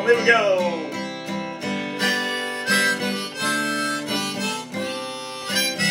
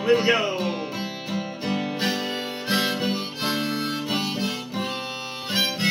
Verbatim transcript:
Here we go.